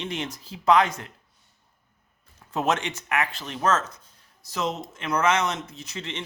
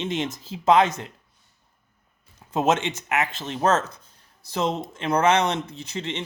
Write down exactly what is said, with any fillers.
Indians, he buys it for what it's actually worth. So in Rhode Island, you treated